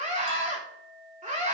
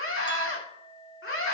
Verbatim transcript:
(no speech)